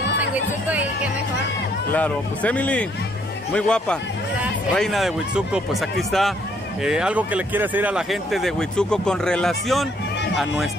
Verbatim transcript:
En Huitzuco y qué mejor. Claro, pues Emily, muy guapa. Gracias. Reina de Huitzuco, pues aquí está. Eh, algo que le quieras decir a la gente de Huitzuco con relación a nuestra